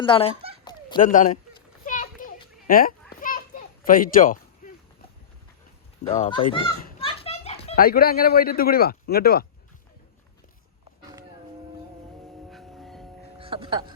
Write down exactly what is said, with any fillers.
എന്താണ് ഇതെന്താണ് ഏ ഫ്ലൈറ്റോ ഇതാ ഫ്ലൈറ്റ് ആയിക്കൂടെ അങ്ങനെ പോയിട്ട് എത്തു കൂടി വാ ഇങ്ങോട്ട് വാ